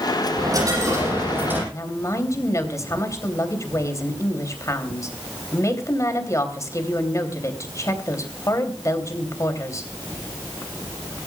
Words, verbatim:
Now mind you notice how much the luggage weighs in English pounds. Make the man at the office give you a note of it to check those horrid Belgian porters.